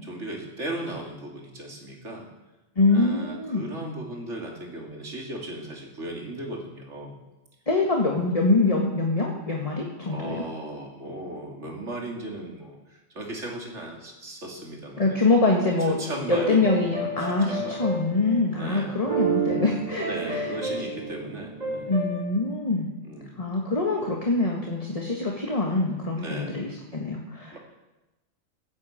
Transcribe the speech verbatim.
좀비가 이제 때로 나오는 부분이 있지 않습니까? 아 음. 그런 부분들 같은 경우에는 씨지 없이는 사실 구현이 힘들거든요. 떼가 몇 몇 몇 몇 명? 몇 마리 정도예요? 어 뭐 몇 마리인지는 뭐 정확히 세 보지는 그러니까 않았었습니다마는 규모가 인제 뭐 수천 열댓 마리 명이에요. 아 수천 마리 수천. 음. 아 네. 그러면 네네. 네. 그런 씬이 있기 때문에 네. 음. 음. 아 그러면 그렇겠네요. 좀 진짜 씨지가 필요한 그런 부분들이 네. 있었겠네요.